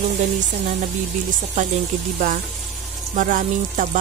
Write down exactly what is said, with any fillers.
longganisa na nabibili sa palengke, di ba? Maraming taba.